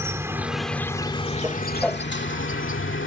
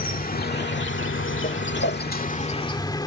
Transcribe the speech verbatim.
(no speech)